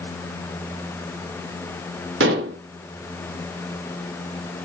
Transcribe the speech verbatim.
(no speech)